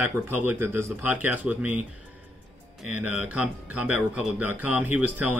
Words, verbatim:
Republic that does the podcast with me, and uh, Com Combat Republic dot com. He was telling